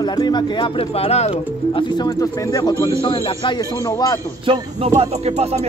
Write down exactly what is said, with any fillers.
La rima que ha preparado. Así son estos pendejos cuando están en la calle, son novatos. Son novatos que pasan